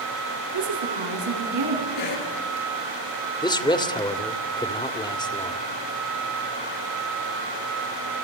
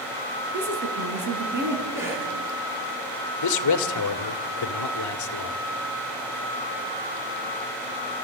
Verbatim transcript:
This is the promise of the miracle. This rest, however, could not last long.